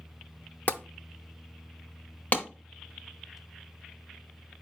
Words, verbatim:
(no speech)